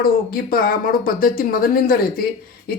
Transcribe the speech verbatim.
ಮಾಡೋ ಗಿಪ್ಪ ಮಾಡೋ ಪದ್ಧತಿ ಮೊದಲಿನಿಂದಲೇ ಐತಿ. ಈ